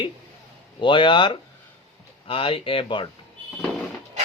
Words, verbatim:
War I a bird.